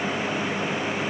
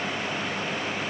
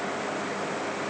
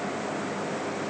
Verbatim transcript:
(no speech)